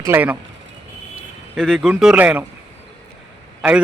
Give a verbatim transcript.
Line, ఇది Guntur line.